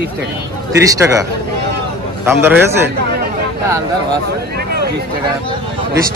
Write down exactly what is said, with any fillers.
তিরিশ টাকা দামদার হয়েছে? বিশ